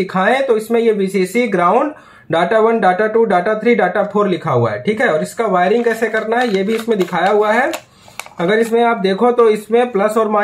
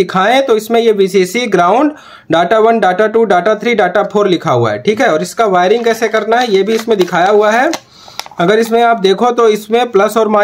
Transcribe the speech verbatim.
लिखा है तो इसमें ये VCC ground data one, data to, data three, data four लिखा हुआ है, ठीक है। और इसका वायरिंग कैसे करना है ये भी इसमें दिखाया हुआ है। अगर इसमें आप देखो तो इसमें प्लस और